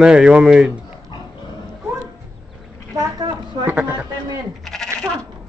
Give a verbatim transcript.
There, you want me to... Back up so I can let them in.